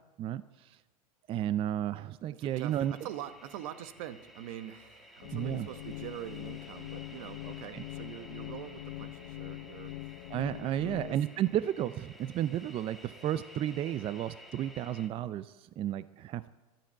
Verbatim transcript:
right? And uh, I was like, That's a yeah, you tough. know, That's a lot. That's a lot to spend. I mean, on something that's yeah. supposed to be generating income, but you know, okay. So you're you're rolling with the punches. You're, you're I, I yeah, and it's been difficult. It's been difficult. Like the first three days, I lost three thousand dollars in like half